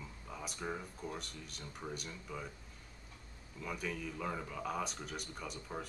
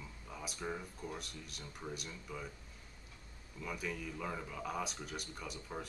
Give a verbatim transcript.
Oscar, of course, he's in prison, but one thing you learn about Oscar, just because a person